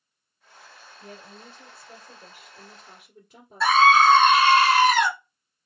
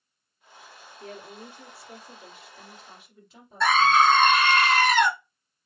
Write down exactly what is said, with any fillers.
He had only to express a wish, and Natasha would jump up and run to the tree.